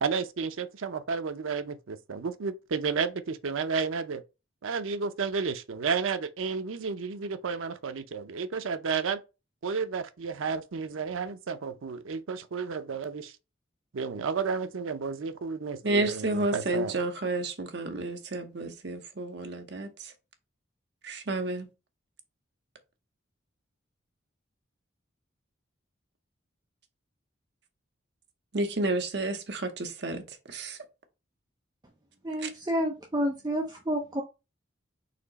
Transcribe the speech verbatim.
حالا اسکرین شاتش هم آخر بازی برات میفرستم. گفت خجالت بکش به من رأی نده. من دیگه گفتم ولش کن رأی نده. امروز اینجوری زیر پای من خالی کردی. ای کاش حداقل خودت وقتی حرف میزنی همین صفاپور ای کاش خودت حداقل بهش بمونی. آقا دمتون گرم بازی خوبی بود. مرسی حسین جان خواهش میکنم. مرسی بازی فوق العاده‌ات. شب یکی نوشته اسمی خاک تو سرت. مرسی بازی فوق